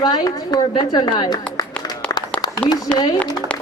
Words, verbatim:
Fight for a better life. We say